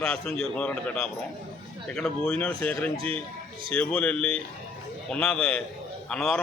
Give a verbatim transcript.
రాష్ట్రం చేరుకున్నారంటే పిఠాపురం. ఇక్కడ భోజనాలు సేకరించి సేబోలు వెళ్ళి ఉన్నది అన్నవరం